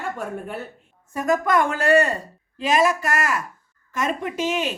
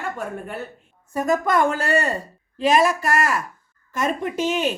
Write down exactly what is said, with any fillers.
பொருள்கள் சிகப்பு அவளு, ஏலக்காய், கருப்பு டீ,